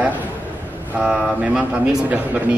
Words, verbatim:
Uh, memang kami sudah berniat